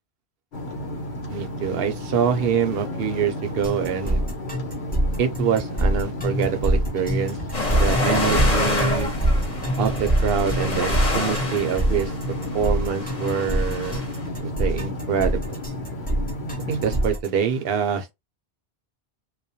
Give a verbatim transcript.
Me too. I saw him a few years ago and it was an unforgettable experience. The energy of the crowd and the intimacy of his performance were, let's say, incredible. I think that's for today. Uh,